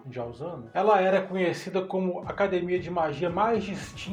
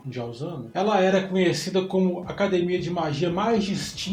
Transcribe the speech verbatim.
Mundial usando, ela era conhecida como a academia de magia mais distinta